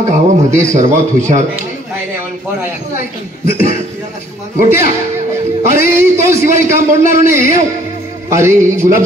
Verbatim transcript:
गावामध्ये सर्वात हुशार गोट्या. अरे तो शिवाय काम बोलणार नाही. अरे गुलाब